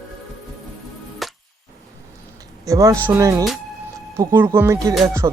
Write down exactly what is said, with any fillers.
এবার শুনে নি পুকুর কমিটির এক সদস্য